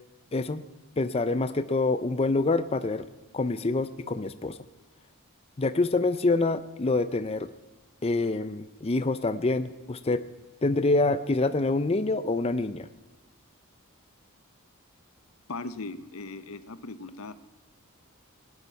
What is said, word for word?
Eso, pensaré más que todo un buen lugar para tener con mis hijos y con mi esposa. Ya que usted menciona lo de tener em, hijos también, ¿usted tendría, quisiera tener un niño o una niña? Parce, eh, esa pregunta